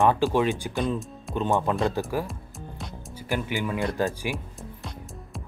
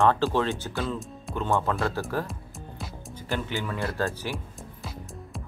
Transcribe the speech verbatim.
நாட்டுக்கோழி சிக்கன் குருமா பண்ணுறதுக்கு chicken clean பண்ணி எடுத்தாச்சு.